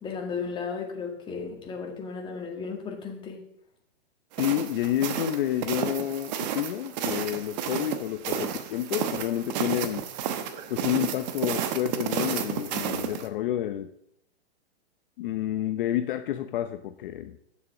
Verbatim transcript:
dejando de un lado, y creo que la parte humana también es bien importante. Sí, y ahí es donde yo opino que los hobbies o los pasatiempos realmente tienen pues, un impacto fuerte, ¿no? en, en el desarrollo del, de evitar que eso pase, porque